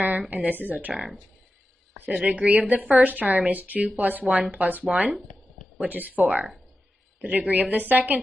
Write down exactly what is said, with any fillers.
term, and this is a term. So the degree of the first term is two plus one plus one, which is four. The degree of the second